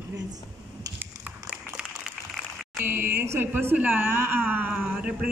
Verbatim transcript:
Gracias. Eh, soy postulada a representar